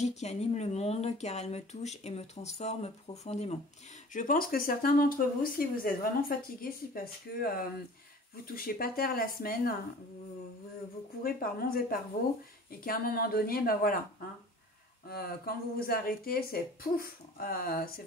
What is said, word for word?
qui anime le monde car elle me touche et me transforme profondément. Je pense que certains d'entre vous, si vous êtes vraiment fatigués, c'est parce que euh, vous ne touchez pas terre la semaine, vous, vous, vous courez par monts et par vaux et qu'à un moment donné, ben voilà, hein, euh, quand vous vous arrêtez, c'est pouf, euh, c'est